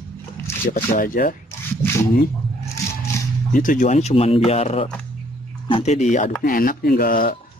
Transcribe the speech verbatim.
kecil-kecil aja ini. Ini tujuannya cuman biar nanti diaduknya enak, nggak